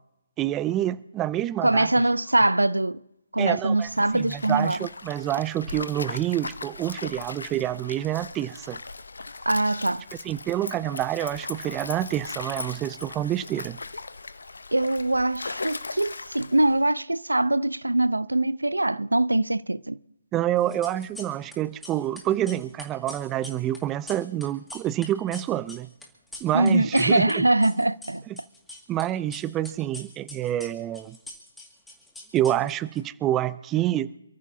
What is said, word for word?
E aí, na mesma Começa data... Começa no sábado. É, não, mas assim, mas eu, acho, mas eu acho que no Rio, tipo, o feriado, o feriado mesmo é na terça. Ah, tá. Tipo assim, pelo calendário, eu acho que o feriado é na terça, não é? Não sei se estou falando besteira. Eu acho que sim. Não, eu acho que sábado de carnaval também é feriado. Não tenho certeza. Não, eu, eu acho que não. Acho que é tipo... Porque, assim, o carnaval, na verdade, no Rio começa no, assim que começa o ano, né? Mas... mas, tipo assim... É, eu acho que, tipo, aqui...